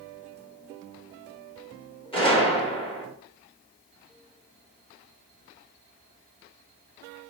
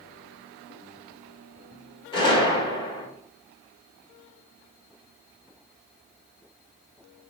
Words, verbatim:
(no speech)